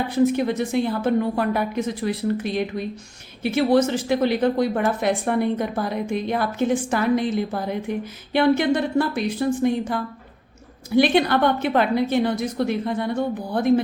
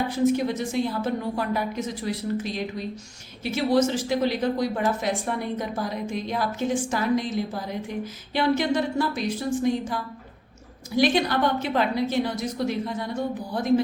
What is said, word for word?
Actions की वजह से यहाँ पर नो कॉन्टैक्ट की सिचुएशन क्रिएट हुई, क्योंकि वो इस रिश्ते को लेकर कोई बड़ा फैसला नहीं कर पा रहे थे, या आपके लिए स्टैंड नहीं ले पा रहे थे, या उनके अंदर इतना पेशेंस नहीं था। लेकिन अब आपके पार्टनर की एनर्जीज को देखा जाना तो वो बहुत ही